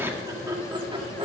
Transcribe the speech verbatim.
(no speech)